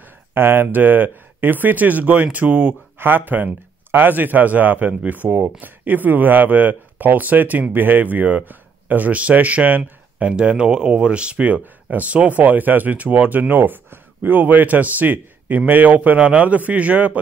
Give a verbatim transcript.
And uh, if it is going to happen as it has happened before, if we have a pulsating behavior, a recession, and then over a spill, and so far it has been toward the north, we will wait and see. It may open another fissure, but